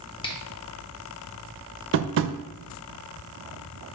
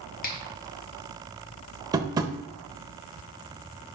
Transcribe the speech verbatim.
(no speech)